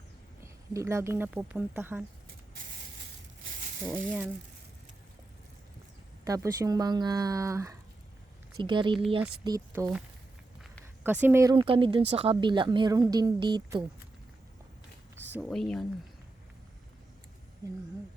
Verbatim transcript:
hindi laging napupuntahan. So ayan. Tapos yung mga sigarilyas dito, kasi mayroon kami dun sa kabila, mayroon din dito. So ayan. Ayan.